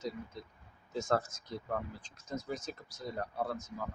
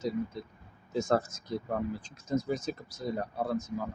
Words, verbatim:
termite te sacchi che vanno cinque trasverse capsule alla arancimana.